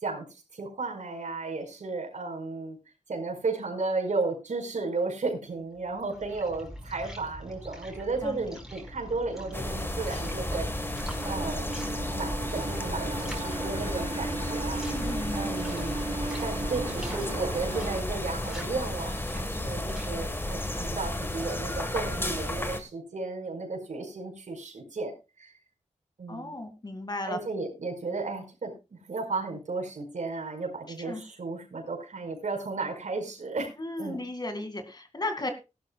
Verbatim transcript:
讲起话来呀，也是嗯，显得非常的有知识、有水平，然后很有才华那种。我觉得就是你你看多了以后，就是自然就会呃反正反有那种感觉。嗯，但这只是我觉得现在大家很用了，就是就是知道自己有那个动力、有那个时间、有那个决心去实践。嗯。哦，明白了。而且也也觉得，哎，这个要花很多时间啊，要把这些是。书什么都看，也不知道从哪儿开始。嗯，嗯理解理解。那可以